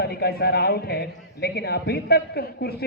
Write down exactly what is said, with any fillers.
काय सारा आउट है, लेकिन अभी तक कुर्सी